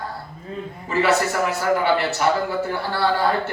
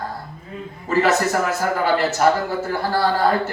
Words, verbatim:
우리가 세상을 살아가며 작은 것들 하나하나 할 때